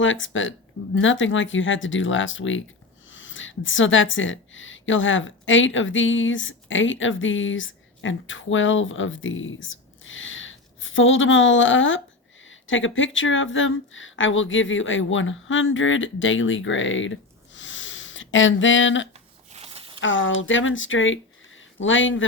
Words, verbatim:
complex, but nothing like you had to do last week. So that's it. You'll have eight of these, eight of these, and twelve of these. Fold them all up. Take a picture of them. I will give you a one hundred daily grade. And then I'll demonstrate laying them